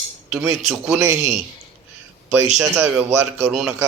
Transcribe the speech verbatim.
तुम्ही चुकूनही पैशाचा व्यवहार करू नका